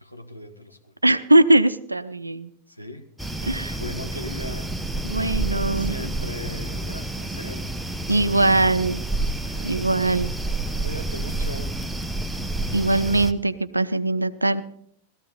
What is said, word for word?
Mejor otro día te los cuento. Está bien. ¿Sí? Pues buen fin de semana. Bueno, Este, igual, igual, cuídate mucho. igualmente que pases linda tarde.